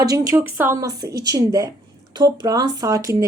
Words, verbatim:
Ağacın kök salması için de toprağın sakinleşmesi